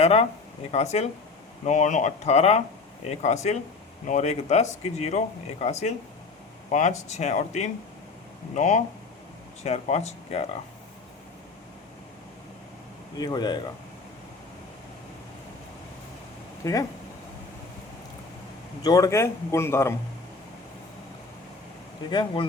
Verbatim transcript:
ग्यारह एक हासिल, नौ और नौ अट्ठारह एक हासिल, नौ और एक दस की जीरो एक हासिल, पाँच छः और तीन नौ, छः और पाँच ग्यारह, ये हो जाएगा। ठीक है, जोड़ के गुणधर्म। ठीक है, गुण